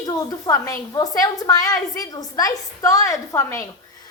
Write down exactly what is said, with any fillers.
ídolo do Flamengo. Você é um dos maiores ídolos da história do Flamengo.